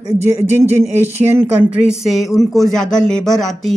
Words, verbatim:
जिन जिन Asian countries से उनको ज़्यादा लेबर आती